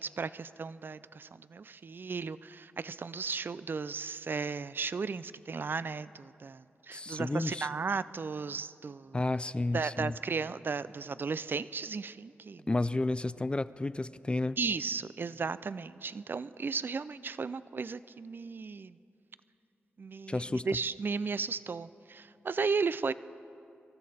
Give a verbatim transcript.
para a questão da educação do meu filho, a questão dos, dos é, shootings que tem lá, né, do, da, dos sim, assassinatos, do, ah, sim, da, sim. das crianças, da, dos adolescentes, enfim. Que... Umas violências tão gratuitas que tem, né? Isso, exatamente. Então, isso realmente foi uma coisa que me... Me, Te assusta. Me, me assustou. Mas aí ele foi